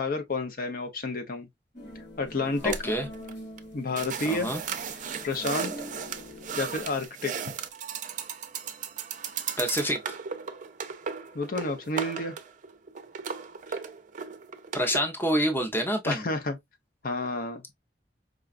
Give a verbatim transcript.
सागर कौन सा है? मैं ऑप्शन देता हूँ, अटलांटिक, ओके, भारतीय, हाँ, प्रशांत या फिर आर्कटिक। पैसिफिक। वो तो मैंने ऑप्शन ही नहीं दिया। प्रशांत को ये बोलते हैं ना अपन। हाँ